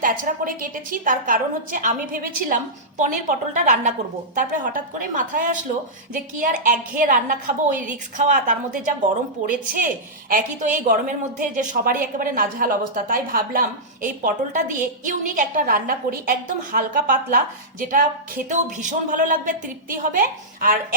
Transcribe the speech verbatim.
তাছাড়া করে কেটেছি, তার কারণ হচ্ছে আমি ভেবেছিলাম পনির পটলটা রান্না করব। তারপরে হঠাৎ করে মাথায় আসলো যে কি আর একঘেয়ে রান্না খাবো, ওই রিস্ক খাওয়া, তার মধ্যে যা গরম পড়েছে, একই তো এই গরমের মধ্যে যে সবারই একেবারে নাজেহাল অবস্থা, তাই ভাবলাম এই পটলটা দিয়ে ইউনিক একটা রান্না করি, একদম হালকা পাতলা, যেটা খেতেও ভীষণ ভালো লাগবে, তৃপ্তি হবে। আর